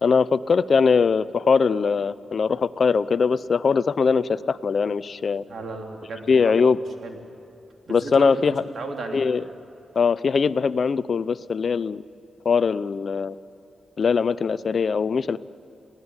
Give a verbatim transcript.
انا فكرت يعني في حوار ال- ان اروح القاهره وكده، بس حوار الزحمه ده انا مش هستحمل، يعني مش لا لا لا، مش بجد فيه الموضوع عيوب. مش حلو. بس بالذات لو انا انت في مش ح... متعود عليه. في اه في حاجات بحب عندكم، بس اللي هي الحوار ال- اللي هي الاماكن الاثريه او مش